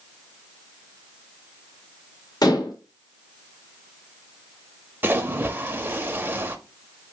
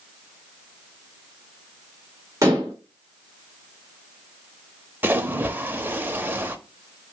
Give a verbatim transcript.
(no speech)